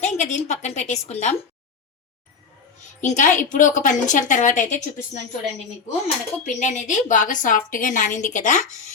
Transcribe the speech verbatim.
ఇంకా దీన్ని పక్కన పెట్టేసుకుందాం. ఇంకా ఇప్పుడు ఒక పది నిమిషాల తర్వాత అయితే చూపిస్తున్నాను చూడండి. మీకు మనకు పిండి అనేది బాగా సాఫ్ట్గా నానింది కదా.